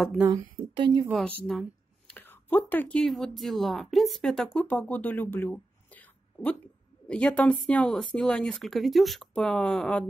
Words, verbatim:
Ладно, это не важно. Вот такие вот дела. В принципе, я такую погоду люблю. Вот я там снял, сняла несколько видюшек по одному.